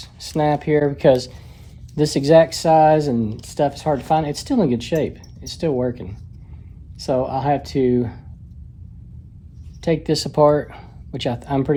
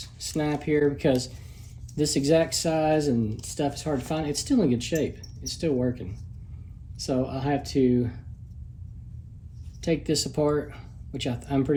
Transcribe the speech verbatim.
snap here because this exact size and stuff is hard to find. It's still in good shape. It's still working. So I'll have to take this apart, which I, I'm pretty